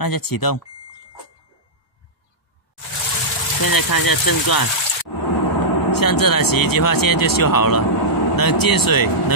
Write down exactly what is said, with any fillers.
按下启动。现在看一下症状，像这台洗衣机的话，现在就修好了，能进水。能